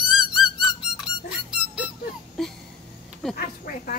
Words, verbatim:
I swear if I